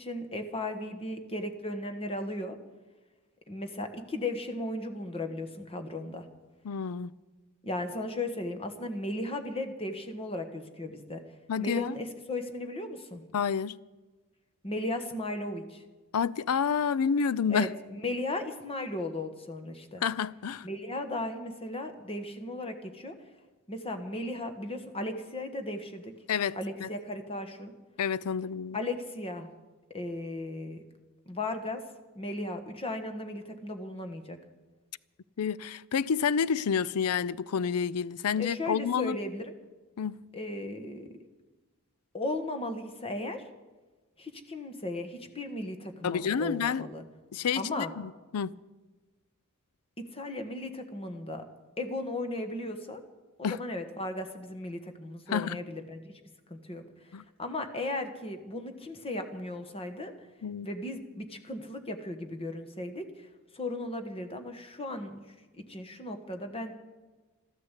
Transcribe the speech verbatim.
için F I V B gerekli önlemleri alıyor. Mesela iki devşirme oyuncu bulundurabiliyorsun kadronda. Hmm. Yani sana şöyle söyleyeyim. Aslında Meliha bile devşirme olarak gözüküyor bizde. Hadi Meliha'nın ya. eski soy ismini biliyor musun? Hayır. Meliha Smailovic. Hadi, aa bilmiyordum ben. Evet, Meliha İsmailoğlu oldu sonra işte. Meliha dahi mesela devşirme olarak geçiyor. Mesela Meliha biliyorsun Alexia'yı da devşirdik. Evet, Alexia evet. Karitaşu. Evet, onu da bilmiyorum. Alexia, eee, Vargas, Meliha. Üçü aynı anda milli takımda bulunamayacak. Ee, Peki sen ne düşünüyorsun yani bu konuyla ilgili? E Sence şöyle olmalı? söyleyebilirim. Hı. Eee, olmamalıysa eğer hiç kimseye, hiçbir milli Tabii takıma canım, ben olmamalı. şey için de... Ama Hı. İtalya milli takımında Egon oynayabiliyorsa o zaman evet Vargas da bizim milli takımımızda oynayabilir bence hiçbir sıkıntı yok. Ama eğer ki bunu kimse yapmıyor olsaydı ve biz bir çıkıntılık yapıyor gibi görünseydik sorun olabilirdi ama şu an için şu noktada ben